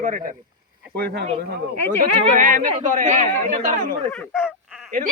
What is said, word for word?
করে এটা কই এখানে ধরো এখানে ধরো ওই তো ছোট এমনি তো ধরে এটা তারা ধরে